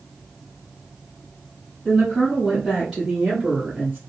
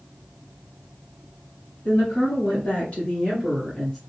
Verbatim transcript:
Then the colonel went back to the emperor and